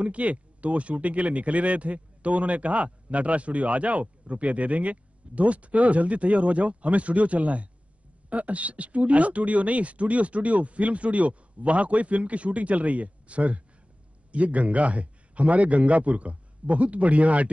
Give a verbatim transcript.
किए तो वो शूटिंग के लिए निकल ही रहे थे, तो उन्होंने कहा नटराज स्टूडियो आ जाओ, रुपये दे देंगे। दोस्त जल्दी तैयार हो जाओ, हमें स्टूडियो चलना है। स्टूडियो स्टूडियो नहीं, स्टूडियो स्टूडियो फिल्म स्टूडियो, वहाँ कोई फिल्म की शूटिंग चल रही है। सर ये गंगा है, हमारे गंगापुर का बहुत बढ़िया आर्टिस्ट